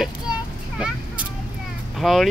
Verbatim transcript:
好哩。